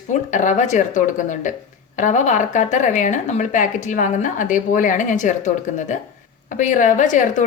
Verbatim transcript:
Spoon റവ ചേർത്ത് കൊടുക്കുന്നുണ്ട്. റവ വറക്കാത്ത റവയാണ്, നമ്മൾ പാക്കറ്റിൽ വാങ്ങുന്ന അതേപോലെയാണ് ഞാൻ ചേർത്ത് കൊടുക്കുന്നത്. അപ്പോൾ ഈ റവ ചേർത്ത്